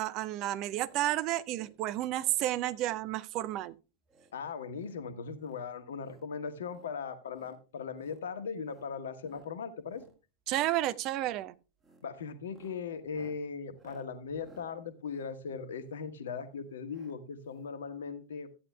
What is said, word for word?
a la media tarde y después una cena ya más formal. Ah, buenísimo. Entonces te voy a dar una recomendación para, para la, para la media tarde y una para la cena formal, ¿te parece? Chévere, chévere. Va, fíjate que eh, para la media tarde pudiera ser estas enchiladas que yo te digo, que son normalmente